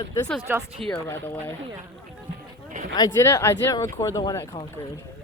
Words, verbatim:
This was just here, by the way. Yeah. I didn't I didn't record the one at Concord.